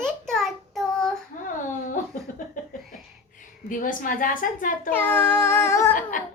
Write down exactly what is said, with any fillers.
दिवस माझा असाच जातो.